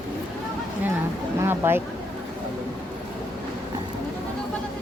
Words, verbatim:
Yan ah, mga bike.